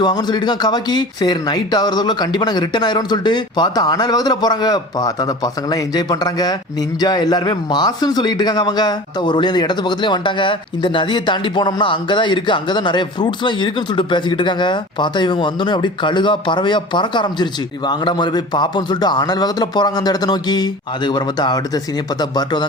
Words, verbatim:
வாங்கன்னு சொல்லிட்டு கவாக்கி. சரி நைட் ஆகிறதுக்குள்ள கண்டிப்பா நாங்க ரிட்டர்ன் ஆயிரோம்னு சொல்லிட்டு பார்த்தா அனல் வேகத்துல போறாங்க. பார்த்தா அந்த பசங்க எல்லாம் என்ஜாய் பண்றாங்க. நிஞ்சா எல்லாருமே மாசுன்னு சொல்லிட்டு இருக்காங்க. அவங்க ஒரு வழி அந்த இடத்து பக்கத்துலயே வந்துட்டாங்க. இந்த நதியை தாண்டி போனோம்னா அங்கதான் இருக்கு, அங்கதான் நிறைய ஃப்ரூட்ஸ் எல்லாம் இருக்குன்னு சொல்லிட்டு பேசிக்கிட்டு இருக்காங்க. பார்த்தா இவங்க வந்தோடனே அப்படியே கழுகா பறவையா பறக்க ஆரம்பிச்சிருச்சு. வாங்கடா மாதிரி போய் பாப்போம்னு சொல்லிட்டு அனல் வேகத்துல போறாங்க அந்த இடத்த நோக்கி. அதுக்கப்புறம் பார்த்தா அடுத்த சீனியை பார்த்தா பர்ட்டோ தான்